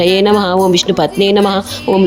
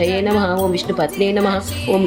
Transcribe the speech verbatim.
నమః ఓం విష్ణు పత్నే నమః ఓం